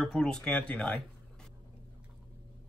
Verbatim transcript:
Poodles can't deny.